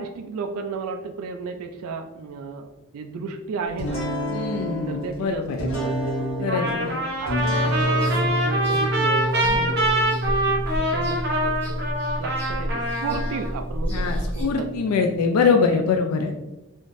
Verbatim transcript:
Artistic लोकांना मला वाटतं प्रेरणेपेक्षा अं, जे दृष्टी आहे ना तर त्याची बरोबर जास्त आहे. खरंच लागतं ते स्फूर्ती आपण म्हणतो ना. हां, स्फूर्ती मिळते. बरोबर आहे, बरोबर आहे.